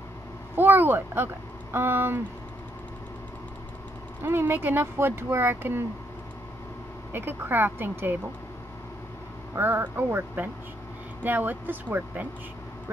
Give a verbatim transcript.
Four wood. Okay. Um. Let me make enough wood to where I can make a crafting table or a workbench. Now with this workbench,